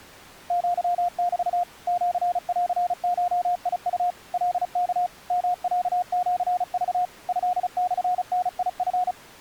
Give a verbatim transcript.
(no speech)